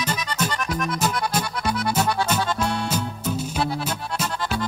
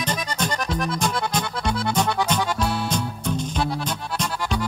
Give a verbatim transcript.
(no speech)